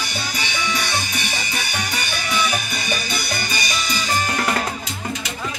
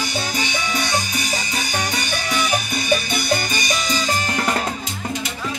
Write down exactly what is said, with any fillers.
(no speech)